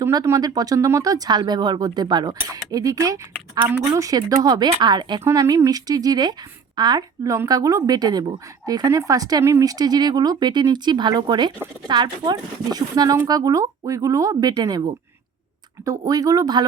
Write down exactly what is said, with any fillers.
তোমরা তোমাদের পছন্দ মতো ঝাল ব্যবহার করতে পারো। এদিকে আমগুলো সেদ্ধ হবে আর এখন আমি মিষ্টি জিরে আর লঙ্কাগুলো বেটে দেব। তো এখানে ফার্স্টে আমি মিষ্টি জিরেগুলো বেটে নিচ্ছি ভালো করে, তারপর যে শুকনো লঙ্কাগুলো ওইগুলোও বেটে নেব। তো ওইগুলো ভালো